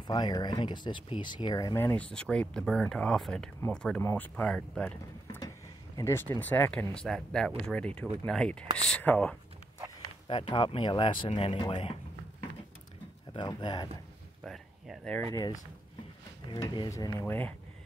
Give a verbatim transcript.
fire. I think it's this piece here. I managed to scrape the burnt off it for the most part, but in just in seconds that that was ready to ignite. So that taught me a lesson anyway about that. But yeah, there it is. There it is anyway.